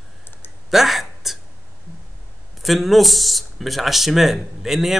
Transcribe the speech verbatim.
تحت في النص مش على الشمال، لان هي